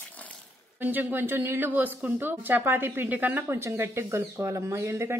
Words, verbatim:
కొంచెం కొంచెం నీళ్లు పోసుకుంటూ చపాతీ పిండి కన్నా కొంచెం గట్టిగా కలుపుకోవాలమ్మా. ఎందుకంటే